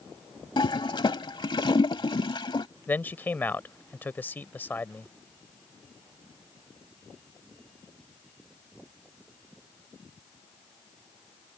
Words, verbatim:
Then she came out and took a seat beside me.